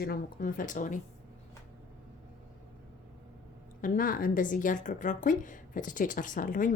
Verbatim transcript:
ነው የምፈጨው እኔ እና እንደዚህ እያልኩኝ ፈጭቼ ጨርሳለሁኝ።